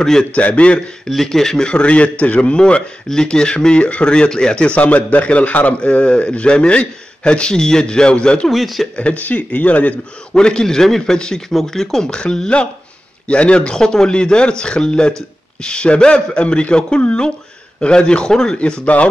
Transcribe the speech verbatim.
حريه التعبير، اللي كيحمي حريه التجمع، اللي كيحمي حريه الاعتصامات داخل الحرم الجامعي. هادشي هي تجاوزاته، وهي هادشي هي غادي. ولكن الجميل في هادشي كيف ما قلت لكم، خلى يعني هاد الخطوه اللي دارت خلات الشباب في امريكا كله غادي يخرج يتظاهر